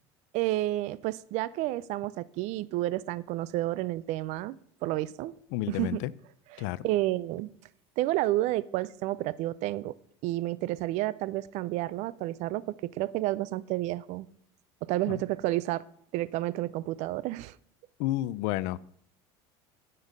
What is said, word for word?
Eh, pues ya que estamos aquí y tú eres tan conocedor en el tema, por lo visto, Humildemente, claro. eh, tengo la duda de cuál sistema operativo tengo y me interesaría tal vez cambiarlo, actualizarlo, porque creo que ya es bastante viejo. O tal vez me Ah. toque actualizar directamente mi computadora. Uh, bueno.